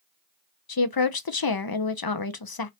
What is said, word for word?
She approached the chair in which Aunt Rachel sat.